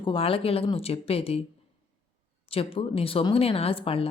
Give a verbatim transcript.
వాళ్ళకి వీళ్ళకి నువ్వు చెప్పేది చెప్పు? నీ సొమ్ముకు నేను ఆశపడలా.